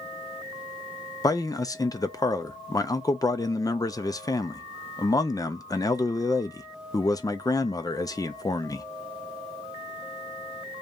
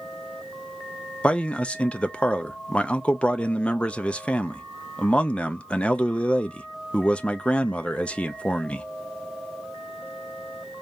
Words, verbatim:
Inviting us into the parlor, my uncle brought in the members of his family, among them an elderly lady, who was my grandmother, as he informed me.